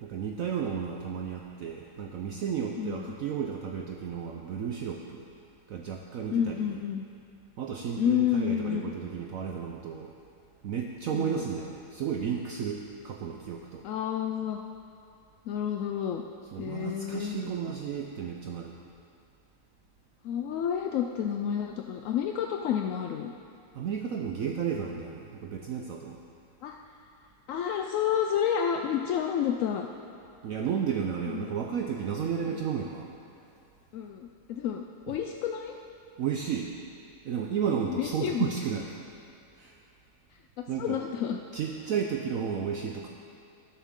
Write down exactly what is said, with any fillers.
なんか似たようなものがたまにあって、なんか店によってはかき氷とか食べる時のあのブルーシロップが若干似てたり、うんうん、あとシンプルに海外とか旅行行った時にパーレードのことをめっちゃ思い出すんだよね。すごいリンクする過去の記憶と。ああ、なるほど。その懐かしいこの味ってめっちゃなる。パワーエイドって名前だったかな。アメリカとかにもある。アメリカ多分ゲータレードなんだよね。別のやつだと思う。ああ、そう、それあめっちゃ飲んでた。いや、飲んでるんだね。なんか若い時謎にあれめっちゃ飲むよな。うん。え、でも美味しくない？美味しい。え、でも今飲むとそんなに美味しくない。あ、そうだった。ちっちゃい時の方が美味しいとか。